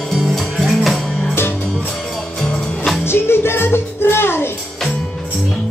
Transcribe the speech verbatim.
Ci inviterà ad entrare